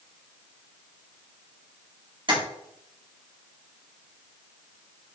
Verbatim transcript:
(no speech)